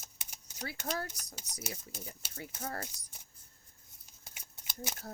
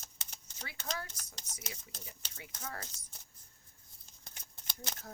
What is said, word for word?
three cards. Let's see if we can get three cards. Three cards.